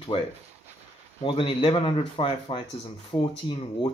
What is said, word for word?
wave. More than eleven hundred firefighters and fourteen water